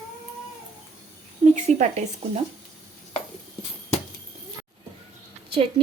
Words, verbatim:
Mixie పట్టేసుకుందాం. Chutney